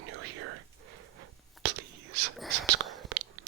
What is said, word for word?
new here, please subscribe.